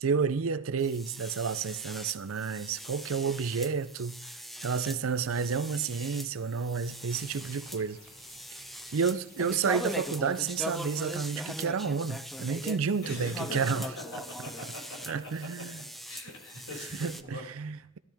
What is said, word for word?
Teoria três das relações internacionais, qual que é o objeto? Relações internacionais é uma ciência ou não? Esse tipo de coisa. E eu, eu saí da faculdade sem saber exatamente o que era a ONU. Eu não entendi muito bem o que era a ONU.